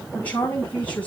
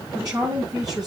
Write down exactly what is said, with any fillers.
The charming features